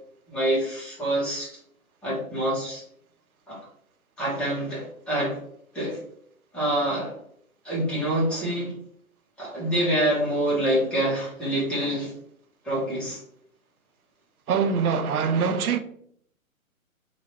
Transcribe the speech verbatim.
My first atmos uh, attempt at uh, gnocchi, uh, they were more like uh, little rockies. Oh no, uh, no chick.